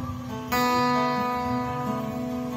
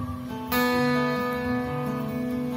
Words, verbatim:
(no speech)